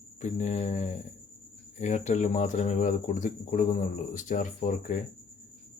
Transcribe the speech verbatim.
പിന്നെ എയർടെല്ലിൽ മാത്രമേ അത് കൊടുത്ത് കൊടുക്കുന്നുള്ളൂ സ്റ്റാർ ഫോർ കെ.